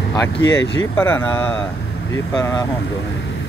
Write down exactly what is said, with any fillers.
Aqui é Ji-Paraná, Ji-Paraná, Rondônia.